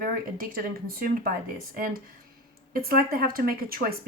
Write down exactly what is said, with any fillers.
very addicted and consumed by this. And it's like they have to make a choice